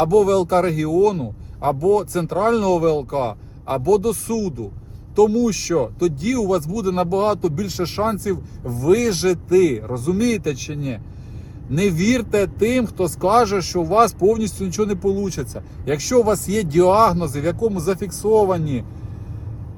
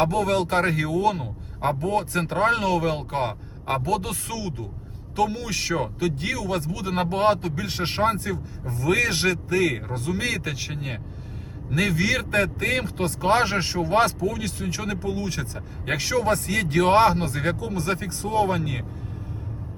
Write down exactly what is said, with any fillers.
або ВЛК регіону, або центрального ВЛК, або до суду. Тому що тоді у вас буде набагато більше шансів вижити. Розумієте чи ні? Не вірте тим, хто скаже, що у вас повністю нічого не вийде. Якщо у вас є діагнози, в якому зафіксовані